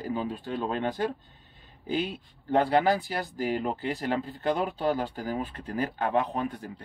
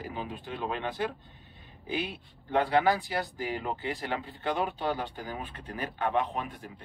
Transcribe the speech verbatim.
en donde ustedes lo vayan a hacer. Y las ganancias de lo que es el amplificador, todas las tenemos que tener abajo antes de empezar.